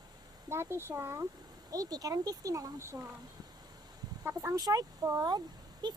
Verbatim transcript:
Dati siya eighty, karon fifty na lang siya. Tapos ang short pod,